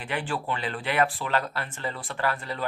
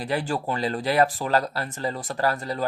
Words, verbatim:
जाए जो कोण ले लो, चाहे आप सोलह अंश ले लो, सत्रह अंश ले लो,